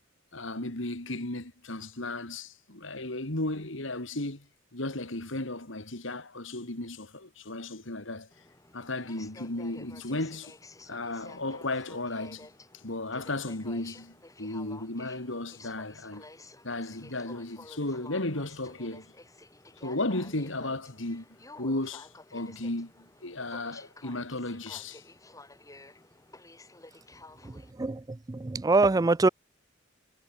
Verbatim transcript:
uh, maybe kidney transplants. I, I know, I would say just like a friend of my teacher also didn't suffer, survive something like that. After the That's not bad kidney, it went emergency uh, medicine all quite all right, provided but after good some days, precaution if you have the, the one man just is die, and hospitalized that's it. That's just it. So for let me just stop here. hospitalized So, what do you think about the you will roles find of continuously the uh, function correctly on the hematologist? in front of you. Please let it carefully. Oh, hematology.